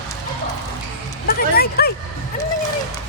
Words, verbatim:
Bakit? Ay, ay! Ano nangyari?